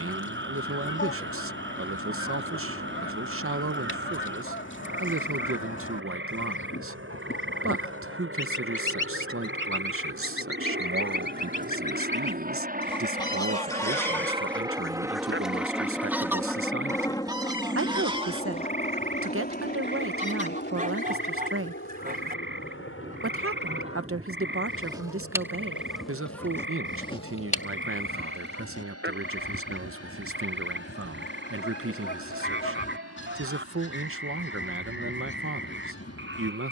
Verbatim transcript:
a little ambitious, a little selfish, a little shallow and frivolous, a little given to white lies. But who considers such slight blemishes, such moral weaknesses as these, disqualifications for entering into the most respectable society? I hope, he said, to get underway tonight for Lancaster Strait. What happened after his departure from Disco Bay? There's a full inch, continued my grandfather, pressing up the ridge of his nose with his finger and thumb, and repeating his assertion. "'Tis a full inch longer, madam, than my father's. You must